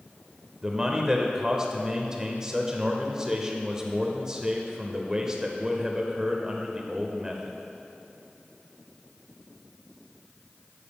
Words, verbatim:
The money that it cost to maintain such an organization was more than saved from the waste that would have occurred under the old method.